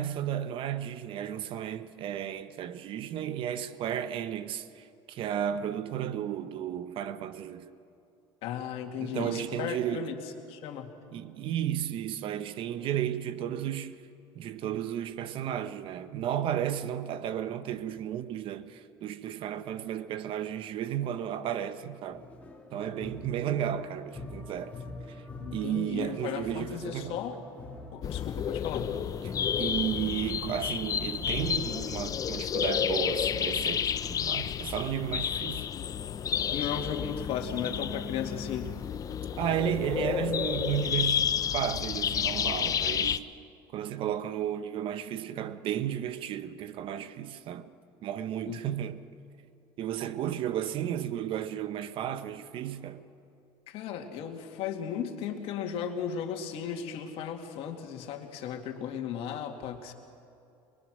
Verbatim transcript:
Essa da- não é a Disney, a junção é, é entre a Disney e a Square Enix, que é a produtora do, do Final Fantasy. Ah, entendi. Então eles têm Square direito. Enix chama. E isso, isso. Aí eles têm direito de todos os de todos os personagens, né? Não aparece, não, até agora não teve os mundos, né, dos, dos Final Fantasy, mas os personagens de vez em quando aparecem, sabe? Então é bem, bem legal, cara, tipo, zero. E E é o um Final vídeo Fantasy é só. Desculpa, pode falar. e assim, ele tem uma, uma dificuldade boa, assim, decente e tudo mais. É só no nível mais difícil. Não é um jogo muito fácil, não é tão pra criança assim. Ah, ele, ele era assim, nos níveis fáceis, assim, normal, mas quando você coloca no nível mais difícil fica bem divertido, porque fica mais difícil, sabe? Morre muito. E você curte jogo assim? Você gosta de jogo mais fácil, mais difícil, cara? Cara, eu faz muito tempo que eu não jogo um jogo assim, no estilo Final Fantasy, sabe? Que você vai percorrendo o mapa, que você